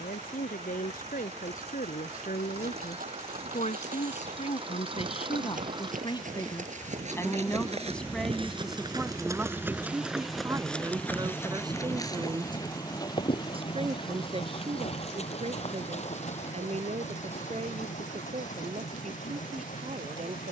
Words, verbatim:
Plants seem to gain strength and sturdiness during the winter, for as soon as spring comes they shoot up with great vigor, and we know that the spray used to support them must be two feet higher than for those that are spring-cleaned. Spring comes they shoot up with great vigor, and we know that the spray used to support them must be two feet higher than for